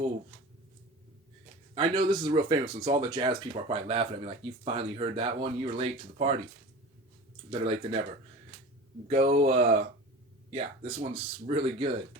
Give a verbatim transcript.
Oh. I know this is a real famous one, so all the jazz people are probably laughing at me like, you finally heard that one? You were late to the party. Better late than never. Go, uh, yeah, this one's really good.